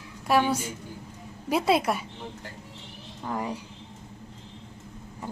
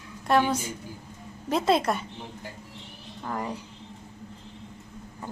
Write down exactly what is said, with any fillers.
काय मग भेट आहे का? होय.